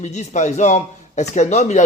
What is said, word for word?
Ils disent par exemple, est-ce qu'un homme il a